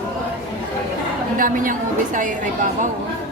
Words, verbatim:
Ang dami niyang ube sa ibabaw.